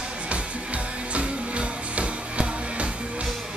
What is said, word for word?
(no speech)